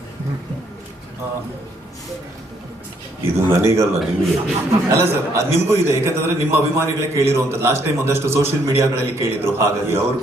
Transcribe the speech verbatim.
ಇದು ನನಗಲ್ಲ, ನಿಮಗೆ ಅಲ್ಲ ಸರ್, ಅದು ನಿಮಗೂ ಇದೆ. ಯಾಕಂತಂದ್ರೆ ನಿಮ್ಮ ಅಭಿಮಾನಿಗಳೇ ಕೇಳಿರುವಂತ ಲಾಸ್ಟ್ ಟೈಮ್ ಒಂದಷ್ಟು ಸೋಷಿಯಲ್ ಮೀಡಿಯಾಗಳಲ್ಲಿ ಕೇಳಿದ್ರು. ಹಾಗಾಗಿ ಅವ್ರು